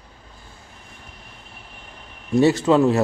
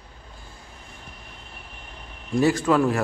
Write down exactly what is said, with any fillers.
Next one we have